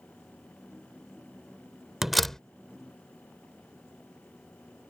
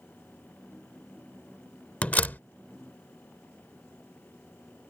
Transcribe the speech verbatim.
(no speech)